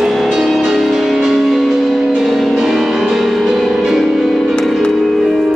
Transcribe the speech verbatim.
(no speech)